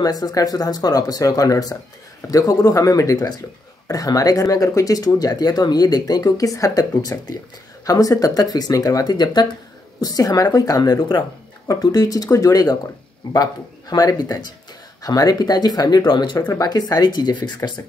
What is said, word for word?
मैं संस्कार सुधांशु और वापस का नोट सर। अब देखो गुरु, हमें मिडिल क्लास लोग और हमारे घर में अगर कोई चीज़ टूट जाती है तो हम ये देखते हैं कि वो किस हद तक टूट सकती है। हम उसे तब तक फिक्स नहीं करवाते जब तक उससे हमारा कोई काम न रुक रहा हो। और टूटी हुई चीज़ को जोड़ेगा कौन? बापू, हमारे पिताजी। हमारे पिताजी फैमिली ट्रॉमा छोड़कर बाकी सारी चीज़ें फिक्स कर सकते हैं।